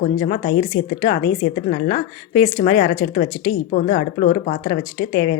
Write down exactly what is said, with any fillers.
கொஞ்சமாக தயிர் சேர்த்துட்டு அதையும் சேர்த்துட்டு நல்லா பேஸ்ட் மாதிரி அரைச்சி எடுத்து வச்சுட்டு இப்போ வந்து அடுப்பில் ஒரு பாத்திரம் வச்சுட்டு தேவையான